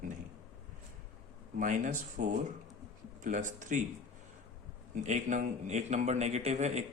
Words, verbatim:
नहीं, minus four plus three, एक नंग, एक नंबर नेगेटिव है, एक